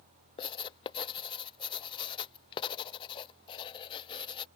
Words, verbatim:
(no speech)